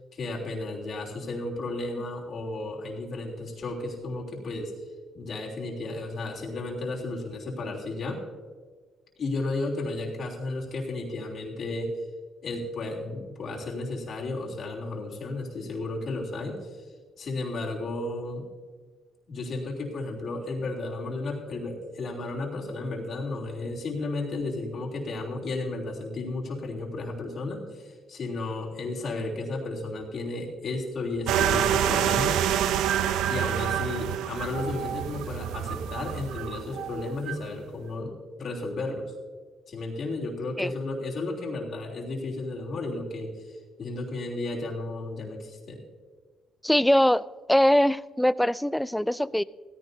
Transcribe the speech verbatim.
que apenas ya sucede un problema o hay diferentes choques, como que pues ya definitivamente, o sea, simplemente la solución es separarse y ya. Y yo no digo que no haya casos en los que definitivamente es, puede, pueda ser necesario o sea la mejor opción, estoy seguro que los hay. Sin embargo, yo siento que, por ejemplo, el verdadero amor de una, el, el amar a una persona en verdad no es simplemente el decir como que te amo y el en verdad sentir mucho cariño por esa persona, sino el saber que esa persona tiene esto y esto y aún así amar lo suficiente como para aceptar, entender esos problemas y saber cómo resolverlos. ¿Sí me entiendes? Yo creo que eso es, lo, eso es lo que en verdad es difícil del amor y lo que yo siento que hoy en día ya no, ya no existe. Sí, yo, eh, me parece interesante eso que